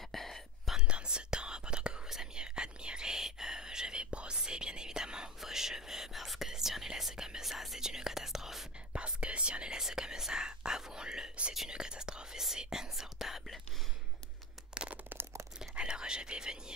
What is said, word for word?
Euh, pendant ce temps, pendant que vous vous admirez, euh, je vais brosser bien évidemment vos cheveux parce que si on les laisse comme ça, c'est une catastrophe. Parce que si on les laisse comme ça, avouons-le, c'est une catastrophe et c'est insortable. Alors je vais venir